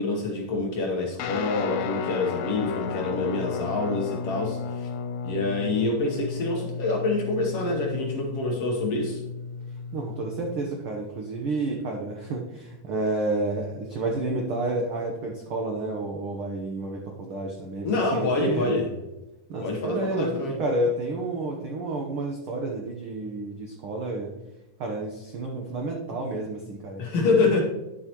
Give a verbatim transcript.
lembrança de como que era na escola, como que eram os amigos, como que eram as minhas aulas e tal. E aí eu pensei que seria um assunto legal pra gente conversar, né? Já que a gente nunca conversou sobre isso. Não, com toda certeza, cara. Inclusive, cara, é, a gente vai se limitar à época de escola, né? Ou, ou vai uma vez pra faculdade também. Não, assim, pode, tem... pode. Não, pode falar da faculdade também. Cara, eu tenho, tenho algumas histórias ali de, de escola, cara, ensino fundamental mesmo, assim, cara.